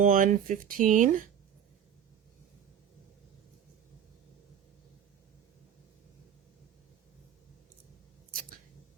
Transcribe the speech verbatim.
one fifteen.